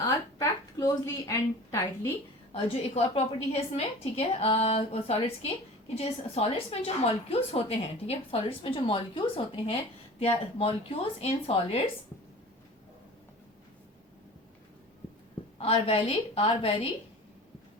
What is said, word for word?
Are packed closely and tightly. जो एक और प्रॉपर्टी है इसमें, ठीक है, सॉलिड्स की, कि जो सॉलिड्स में जो मॉलिक्यूल्स होते हैं, ठीक है, सॉलिड्स में जो मॉलिक्यूल्स होते हैं, they are molecules in solids are very are very